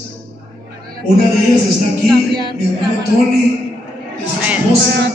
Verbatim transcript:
Una de ellas está aquí, mi hermano Tony, y su esposa.